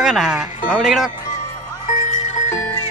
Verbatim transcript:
बघा ना भाऊ इकडं